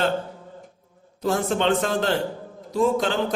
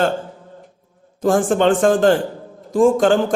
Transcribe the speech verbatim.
ਤੂੰ ਹੰਸ ਬਲ ਸਕਦਾ, ਤੂੰ ਕਰਮ